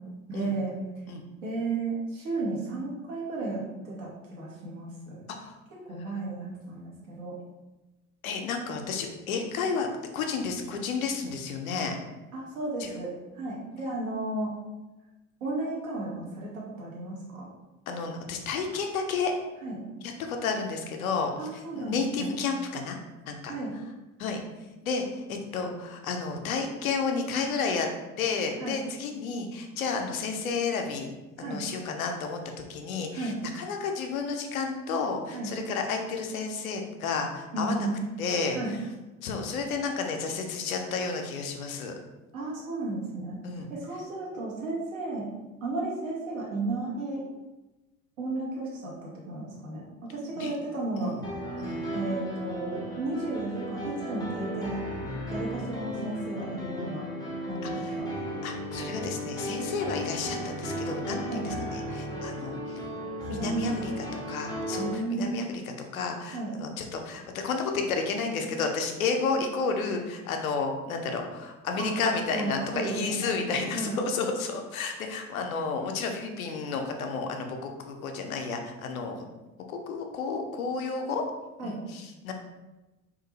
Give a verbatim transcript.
で、で、週にさんかいぐらいやってた気がします。結構前のやつなんですけど。え、なんか私、英会話って個人です、個人レッスンですよね。あ、そうでちす。はい。で、あの、オンラインカフェはされたことありますか？あの、私、体験だけはい。やったことあるんですけど、あ、そうなんですね。ネイティブキャンプかななんか。はい。はい。で、えっと、あの、体験をにかいぐらいやって、で、はい。次に、じゃあ、あの、先生選び、あの、はい。しようかなと思った時に、はい。なかなか自分の時間と、はい。それから空いてる先生がう合わなくん。て、はい。そう、それでなんかね、挫折しちゃったような気がします。ああ、そうなんですね。え、うん。そうすると、先生、あまり先生がいないオンライン教室だったってことなんですかね。私がやってたのは、うん。えっと、にじゅうよじかん、いつでも大体、誰かしらの先生がいるような感じでした。あ、それがですね、先生はいらっしゃったんですけど、なんていうんはい。ですかね、あの、南アフリカとか、うーそう、ん。南アフリカとか、はい。あのちょっと、またこんなこと言ったらいけないんですけど、私、英語イコール、あの、なんだろう、アメリカみあ、はい。たいなとか、イギリそうですね。スみたいな、はい。そうそうそう。で、あの、もちろんフィリピンの方も、あの、母国語じゃないや、あの、母国語、公公用語うん。はい。な